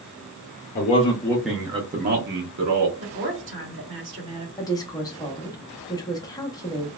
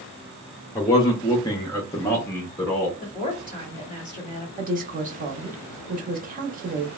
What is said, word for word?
I wasn't looking at the mountains at all. The fourth time that Master Manifold a discourse followed, which was calculated